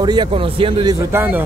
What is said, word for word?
orilla conociendo y disfrutando.